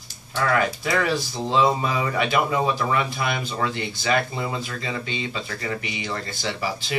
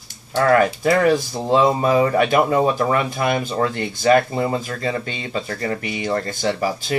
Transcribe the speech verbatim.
Alright, there is the low mode. I don't know what the run times or the exact lumens are going to be, but they're going to be, like I said, about two.